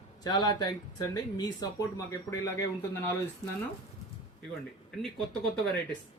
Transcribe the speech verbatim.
చాలా థ్యాంక్స్ అండి. మీ సపోర్ట్ మాకు ఎప్పుడు ఇలాగే ఉంటుందని ఆలోచిస్తున్నాను. ఇవ్వండి అన్ని కొత్త కొత్త వెరైటీస్.